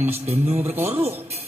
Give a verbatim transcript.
Mas Dono berkoru.